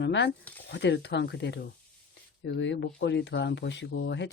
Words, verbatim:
그러면 그대로 도안 그대로 여기 목걸이 도안 보시고 해